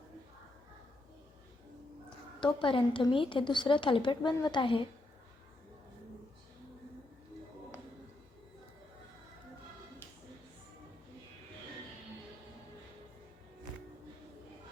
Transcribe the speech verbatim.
तोपर्यंत मी इथे दुसरं थालीपीठ बनवत आहे.